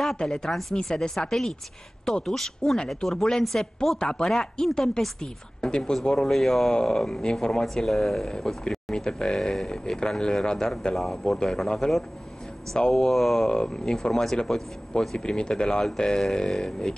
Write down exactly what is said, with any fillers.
datele transmise de sateliți. Totuși, unele turbulențe pot apărea intempestiv. În timpul zborului, informațiile pot fi primite pe ecranele radar de la bordul aeronavelor sau informațiile pot fi, pot fi primite de la alte echipe